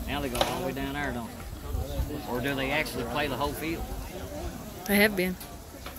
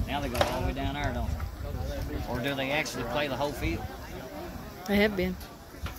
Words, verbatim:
Now they go all the way down there, don't they? Or do they actually play the whole field? They have been.